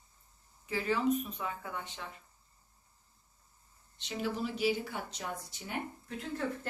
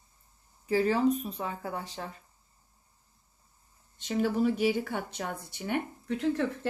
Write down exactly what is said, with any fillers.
Görüyor musunuz arkadaşlar? Şimdi bunu geri katacağız içine. Bütün köpükleri